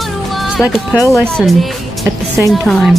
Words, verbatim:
It's like a pearl lesson at the same time.